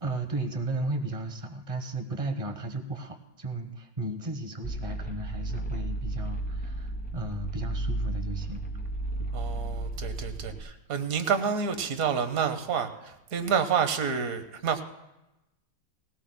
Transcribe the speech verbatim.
呃，对，走的人会比较少，但是不代表它就不好，就你自己走起来可能还是会比较，呃，比较舒服的就行。哦，对对对，呃，您刚刚又提到了漫画，那漫画是漫